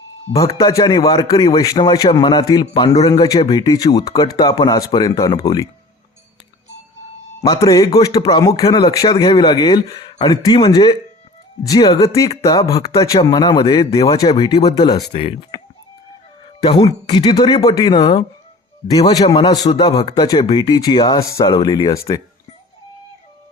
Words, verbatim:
भक्ताच्या आणि वारकरी वैष्णवाच्या मनातील पांडुरंगाच्या भेटीची उत्कटता आपण आजपर्यंत अनुभवली. मात्र एक गोष्ट प्रामुख्यानं लक्षात घ्यावी लागेल आणि ती म्हणजे जी अगतिकता भक्ताच्या मनामध्ये देवाच्या भेटीबद्दल असते त्याहून कितीतरी पटीनं देवाच्या मनात सुद्धा भक्ताच्या भेटीची आस चाळवलेली असते.